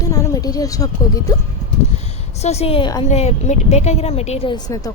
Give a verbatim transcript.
ನಾನು ಮೆಟೀರಿಯಲ್ ಶಾಪ್ಗೆ ಹೋಗಿದ್ದು. ಸೊ ಸಿ ಅಂದರೆ ಮೆಟ್ ಬೇಕಾಗಿರೋ ಮೆಟೀರಿಯಲ್ಸ್ನ